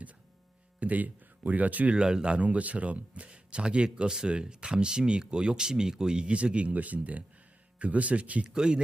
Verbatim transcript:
근데 우리가 주일날 나눈 것처럼 자기의 것을 탐심이 있고 욕심이 있고 이기적인 것인데 그것을 기꺼이